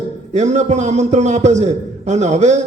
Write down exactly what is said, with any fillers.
એમને પણ આમંત્રણ આપે છે. અને હવે